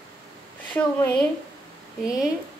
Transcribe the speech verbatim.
是为于